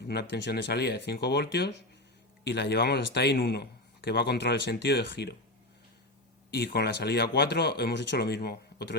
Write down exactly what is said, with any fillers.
una tensión de salida de cinco voltios y la llevamos hasta ahí en uno, que va a controlar el sentido de giro. Y con la salida cuatro hemos hecho lo mismo. Otro